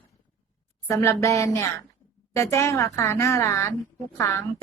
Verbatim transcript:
สำหรับแบรนด์เนี่ยจะแจ้งราคาหน้าร้านทุกครั้ง